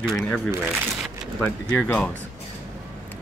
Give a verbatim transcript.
doing everywhere. But here goes.